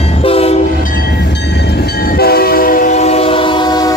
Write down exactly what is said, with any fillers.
(no speech)